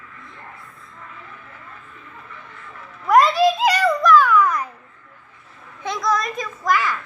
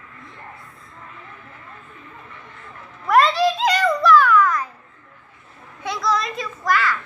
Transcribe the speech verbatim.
Where did you run? I'm going too fast.